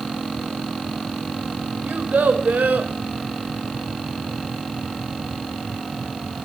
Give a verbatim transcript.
You go, girl.